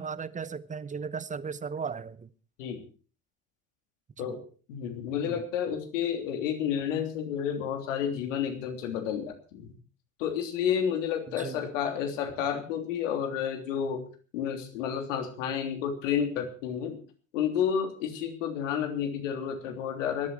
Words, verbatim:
हमारा कह सकते हैं जिले का सर्वे सर्वा है जी। तो मुझे लगता है उसके एक निर्णय से जो है बहुत सारे जीवन एकदम से बदल जाते हैं। तो इसलिए मुझे लगता है सरकार सरकार को भी और जो मतलब संस्थाएं इनको ट्रेन करती हैं उनको इस चीज को ध्यान रखने की जरूरत है बहुत ज्यादा।